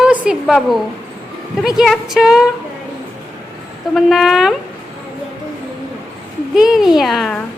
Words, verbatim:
শিব বাবু, তুমি কি আঁকছো? তোমার নাম? দিনিয়া।